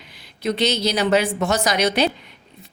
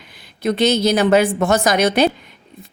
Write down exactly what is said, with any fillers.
क्योंकि ये नंबर्स बहुत सारे होते हैं,